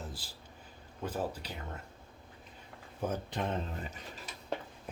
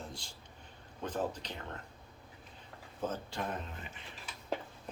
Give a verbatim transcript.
without the camera. But uh,